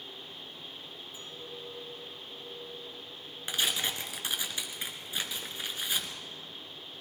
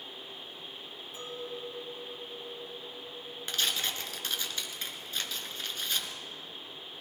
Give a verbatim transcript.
(no speech)